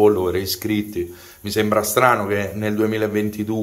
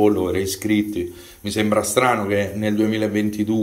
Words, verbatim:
follower e iscritti. Mi sembra strano che nel duemilaventidue